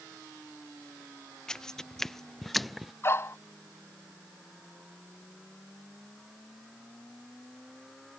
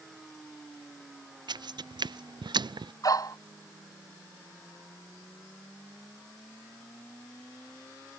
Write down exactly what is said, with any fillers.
(no speech)